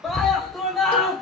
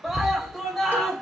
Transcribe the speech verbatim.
Fire, stand up!